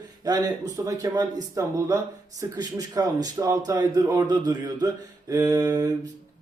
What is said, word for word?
Yani Mustafa Kemal İstanbul'da sıkışmış kalmıştı. altı aydır orada duruyordu. Ee,